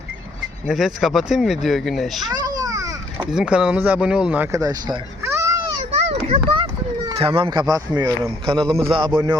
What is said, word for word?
Nefes kapatayım mı diyor Güneş. Hayır. Bizim kanalımıza abone olun arkadaşlar. Hayır ben kapatmıyorum. Tamam kapatmıyorum. Kanalımıza abone ol.